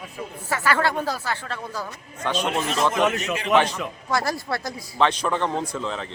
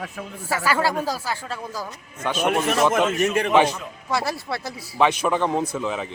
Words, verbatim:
চারশো টাকা পর্যন্ত চারশো টাকা পর্যন্ত চারশো পর্যন্ত বাইশশো টাকা মন ছিল এর আগে।